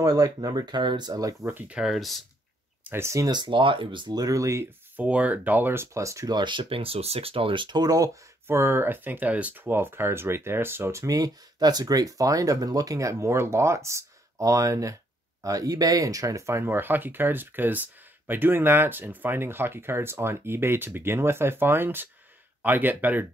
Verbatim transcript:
I like numbered cards. I like rookie cards. I seen this lot. It was literally four dollars plus two dollars shipping, so six dollars total for, I think that is twelve cards right there. So to me, that's a great find. I've been looking at more lots on uh, eBay and trying to find more hockey cards, because by doing that and finding hockey cards on eBay to begin with, I find I get better